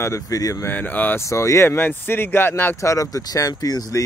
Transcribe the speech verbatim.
Another video, man. Uh, so yeah, man, City got knocked out of the Champions League.